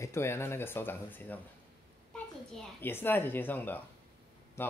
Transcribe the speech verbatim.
哎，对啊，那那个手掌是谁送的？大姐姐。也是大姐姐送的、哦。那